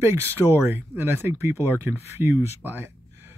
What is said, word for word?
big story, and I think people are confused by it.